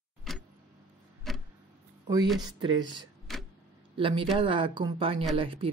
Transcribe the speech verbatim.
Hoy es tres. La mirada acompaña la expiración.